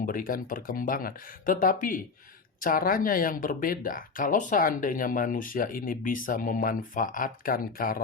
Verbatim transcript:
memberikan perkembangan. Tetapi caranya yang berbeda. Kalau seandainya manusia ini bisa memanfaatkan karakter